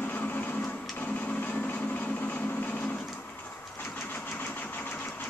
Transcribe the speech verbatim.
(no speech)